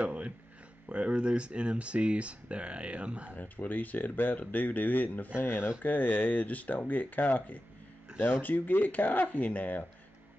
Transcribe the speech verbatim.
going. Wherever there's N M Cs, there I am. That's what he said about the doo-doo hitting the fan. Okay, Ed, just don't get cocky. Don't you get cocky now.